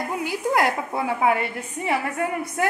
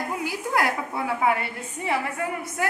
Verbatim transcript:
É bonito, é, pra pôr na parede assim, ó, mas eu não sei